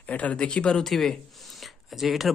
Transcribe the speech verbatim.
एठार देखि पारुथिबे जे एठार